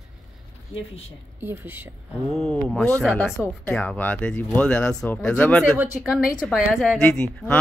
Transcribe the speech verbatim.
ये फिश है, ये फिश है। ओह माशाल्लाह, बहुत ज्यादा सॉफ्ट है। क्या बात है जी, बहुत ज्यादा सॉफ्ट है, जबरदस्त। वो चिकन नहीं चबाया जाएगा जी जी। हाँ